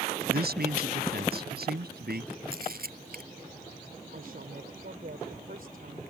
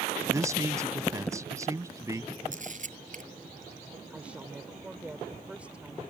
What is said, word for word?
This means of defense seems to be... I shall never forget the first time